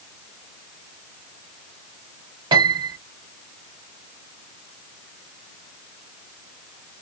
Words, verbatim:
(no speech)